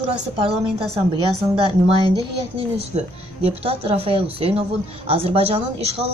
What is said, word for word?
Şurası Parlament Assambleyasında nümayəndə heyətinin üzvü deputat Rafael Hüseynovun Azərbaycanın işğal